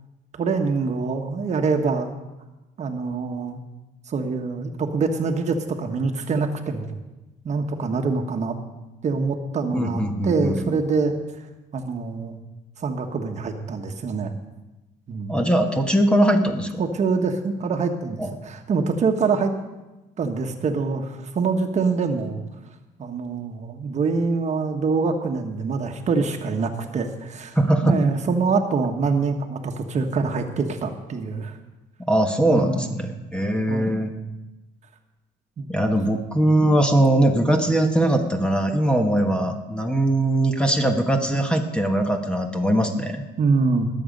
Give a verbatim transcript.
トレーニングをやれば、あの、そういう特別な技術とか身につけなくても、なんとかなるのかなって思ったのうん、うん、があって、うん。それで、あの、山岳部に入ったんですよね。うあ、じん、ゃあ途中から入ったんですか？途中ですから入ったんです。あ、でも途中から入ったんですけど、その時点でも、あの、部員は同学年でまだ一人しかいなくて、えーその後何人かまた途中から入ってきたっていう、あ、そうなんですね。へはい。え。いや、でも僕はそのね、部活やってなかったから、今思えば何かしら部活入ってればよかったなと思いますね。うん。